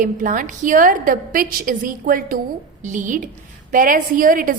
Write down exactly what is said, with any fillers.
implant. Here the pitch is equal to lead, whereas here it is